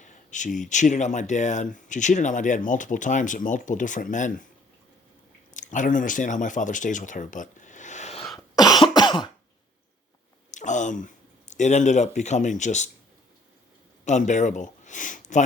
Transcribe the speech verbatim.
She cheated on my dad. She cheated on my dad multiple times with multiple different men. I don't understand how my father stays with her, but um, it ended up becoming just unbearable. Finally,